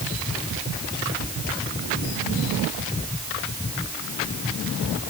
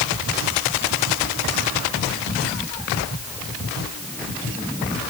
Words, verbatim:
(no speech)